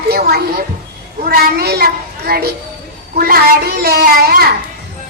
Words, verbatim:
कि वहीं पुरानी लकड़ी कुल्हाड़ी ले आया।